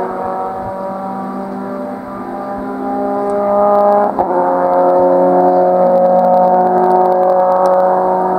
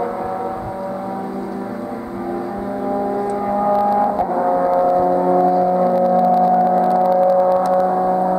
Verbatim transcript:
(no speech)